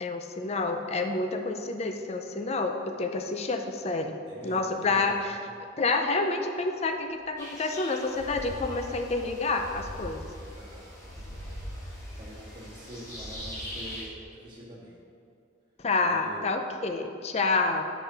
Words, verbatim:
É um sinal, é muita coincidência, é um sinal. Eu tenho que assistir essa série. É, Nossa, pra, pra realmente pensar o que que tá acontecendo na sociedade e começar a interligar as coisas. vai lá pra você, vai lá pra você assistir também. Tá, Valeu. tá ok. Tchau.